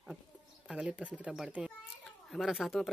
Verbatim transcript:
अब अगले प्रश्न की तरफ बढ़ते हैं। हमारा सातवां